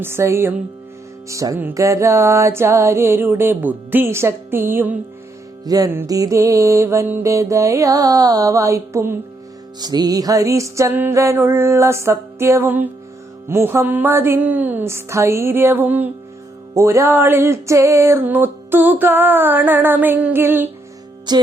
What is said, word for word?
സംശയം ശങ്കരാചാര്യരുടെ ബുദ്ധിശക്തിയും രന്തിദേവന്റെ ദയാവായ്പും ശ്രീഹരിശ്ചന്ദ്രനുള്ള സത്യവും മുഹമ്മദിൻ സ്ഥൈര്യവും ഒരാളിൽ ചേർന്നൊത്തു കാണണമെങ്കിൽ